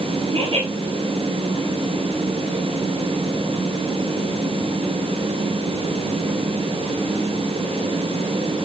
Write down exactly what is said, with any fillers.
(no speech)